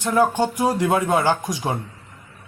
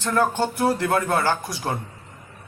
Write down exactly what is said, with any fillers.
নক্ষত্র দিবাড়ি বা রাক্ষসগণ।